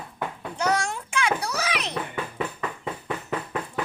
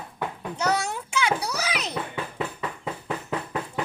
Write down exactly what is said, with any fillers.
ระวังกัดด้วย